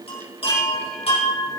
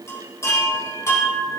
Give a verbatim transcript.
(no speech)